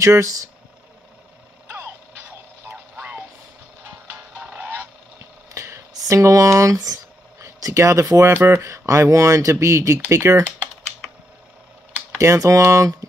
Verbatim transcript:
Cheers. Sing-alongs. Together forever. I want to be bigger. Dance along.